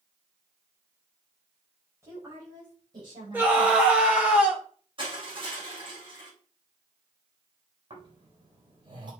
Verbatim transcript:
Do Arduous, it shall not. Ah!